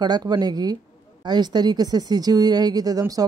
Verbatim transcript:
कड़क बनेगी। इस तरीके से सीझी हुई रहेगी तो एकदम सॉफ्ट